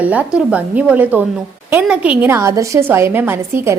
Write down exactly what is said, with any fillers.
വല്ലാത്തൊരു ഭംഗി പോലെ തോന്നുന്നു എന്നൊക്കെ ഇങ്ങനെ ആദർശ് സ്വയമേ മനസ്സിൽ കരുതി.